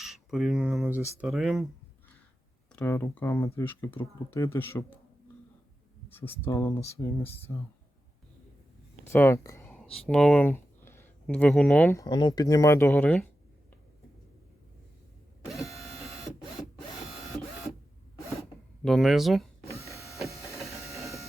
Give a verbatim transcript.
порівняно зі старим. Треба руками трішки прокрутити, щоб все стало на свої місця. Так, з новим двигуном. А ну піднімай догори. Донизу.